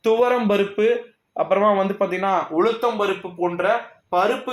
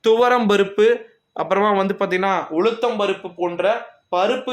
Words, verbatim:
துவரம் பருப்பு, அப்புறமா வந்து பார்த்தீங்கன்னா உளுத்தம் பருப்பு போன்ற பருப்பு